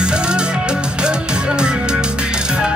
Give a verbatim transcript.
(no speech)